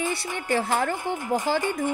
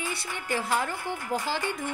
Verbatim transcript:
देश में त्योहारों को बहुत ही धूम